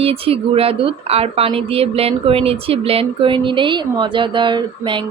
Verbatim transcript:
দিয়েছি গুঁড়া দুধ আর পানি দিয়ে ব্লেন্ড করে নিচ্ছি। ব্লেন্ড করে নিলেই মজাদার ম্যাঙ্গো